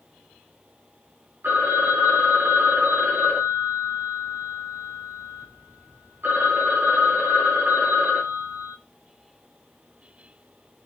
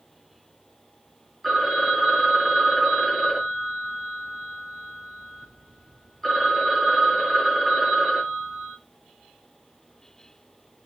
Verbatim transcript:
(no speech)